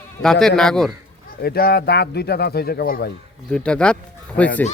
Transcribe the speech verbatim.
দাঁতের নাগর, এটা দাঁত দুইটা দাঁত হয়েছে কেবল ভাই, দুইটা দাঁত হয়েছে।